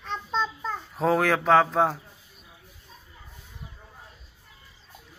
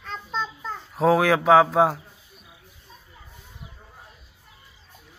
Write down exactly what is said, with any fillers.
हो गया पापा।